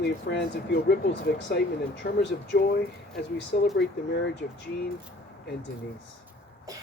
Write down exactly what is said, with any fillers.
and friends, and feel ripples of excitement and tremors of joy as we celebrate the marriage of Jean and Denise.